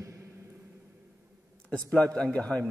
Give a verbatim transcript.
Es bleibt ein Geheimnis.